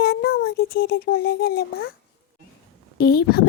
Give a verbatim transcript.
কেন আমাকে ছেড়ে চলে গেলে মা? এইভাবে